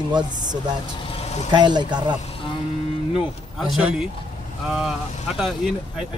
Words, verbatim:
was so that you kind of like a rap? Um, no, actually, uh-huh. uh, at a, in, I,